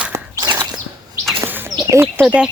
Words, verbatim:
এই তো দেখ